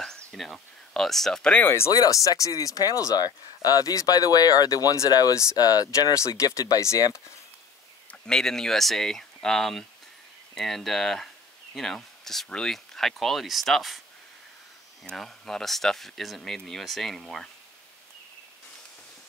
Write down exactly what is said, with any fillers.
you know, all that stuff. But anyways, look at how sexy these panels are. Uh, these, by the way, are the ones that I was uh, generously gifted by Zamp, made in the U S A, um, and uh, you know, just really high quality stuff. You know, a lot of stuff isn't made in the U S A anymore.